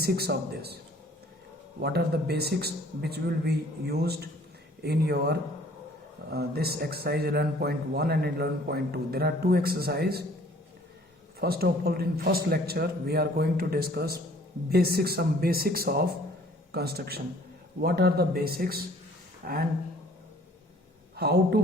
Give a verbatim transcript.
basics of this. What are the basics which will be used in your uh, this exercise eleven point one and eleven point two? There are two exercises. First of all, in first lecture we are going to discuss basics, some basics of construction. What are the basics and how to